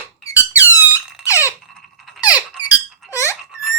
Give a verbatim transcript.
(no speech)